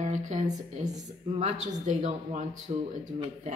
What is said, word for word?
Americans, as much as they don't want to admit that.